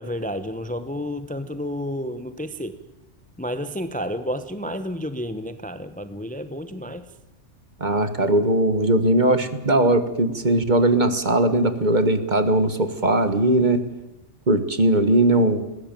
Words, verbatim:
na verdade. Eu não jogo tanto no, no P C. Mas assim, cara, eu gosto demais do videogame, né, cara? O bagulho é bom demais. Ah, cara, o videogame eu acho da hora, porque você joga ali na sala, né? Dá pra jogar deitado ou no sofá ali, né? Curtindo ali, né? Um,